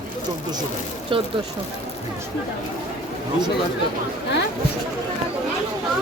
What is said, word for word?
চোদ্দোশো চোদ্দোশো হ্যাঁ